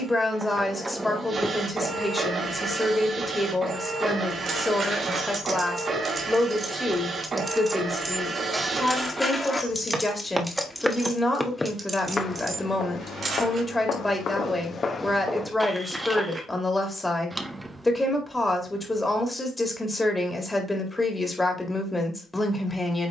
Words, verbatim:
Brown's eyes sparkled with anticipation as he surveyed the table of splendid silver and cut glass, loaded, too, with good things to eat. Tom, thankful for the suggestion, for he was not looking for that move at the moment, only tried to bite that way, whereat its rider spurred it on the left side. There came a pause which was almost as disconcerting as had been the previous rapid movements. Companion